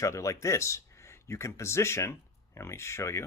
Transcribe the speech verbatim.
other like this. You can position, let me show you.